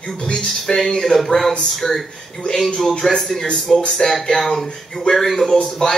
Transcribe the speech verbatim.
You bleached fang in a brown skirt. You angel dressed in your smokestack gown. You wearing the most violent